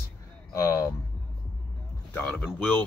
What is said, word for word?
Um, Donovan Wilson.